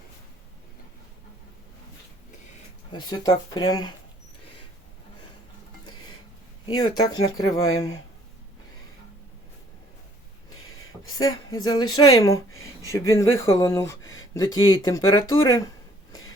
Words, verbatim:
Ось отак прям. І отак накриваємо. Все, і залишаємо, щоб він вихолонув до тієї температури,